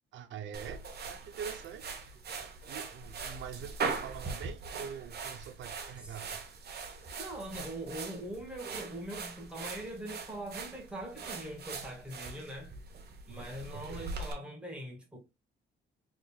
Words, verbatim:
Ah, é? Ah, que interessante. E, mas eles falam bem ou com o sotaque carregado? Não, o, o, o, meu, o meu, a maioria deles falavam bem, claro que tinha um sotaquezinho, né? Mas não, eles falavam bem, tipo,